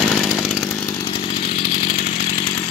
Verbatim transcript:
(no speech)